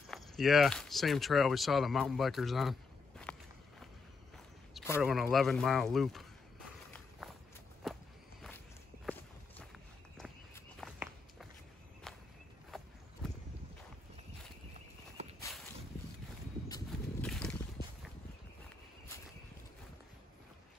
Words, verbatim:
Yeah, same trail we saw the mountain bikers on. It's part of an eleven mile loop.